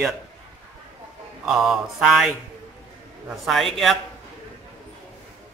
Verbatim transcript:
hiện ở size là size ích ét